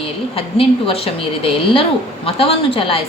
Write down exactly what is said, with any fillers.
ಹದಿನೆಂಟು ವರ್ಷ ಮೀರಿದ ಎಲ್ಲರೂ ಮತವನ್ನು ಚಲಾಯಿಸಿ